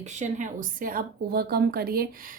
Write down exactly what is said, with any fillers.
Addiction है उससे आप ओवरकम करिए।